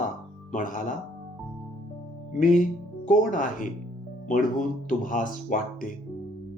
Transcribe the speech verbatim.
म्हणाला, मी कोण आहे म्हणून तुम्हास वाटते?